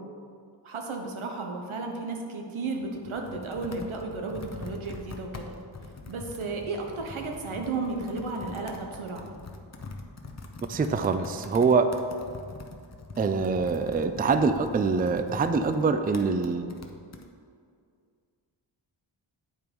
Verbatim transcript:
حصل بصراحة، هو فعلًا في ناس كتير بتتردد أول ما يبدأوا يجربوا تكنولوجيا جديدة وكده، بس إيه أكتر حاجة تساعدهم يتغلبوا على القلق ده بسرعة؟ بسيطة خالص. هو آآ التحدي الأ ال التحدي الأكبر إن ال